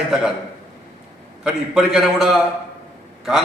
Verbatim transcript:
కాదు. కానీ ఇప్పటికైనా కూడా